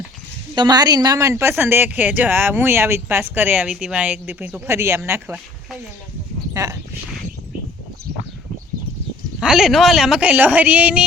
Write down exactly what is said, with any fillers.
તો મારી મામાને પસંદ એક છે જો આ હું આવી જ પાસ કરે આવી હતી વાં એક દી ભીખું ફરી આમ નાખવા હા હાલે નો હાલે આમાં કઈ લહરીએ નહીં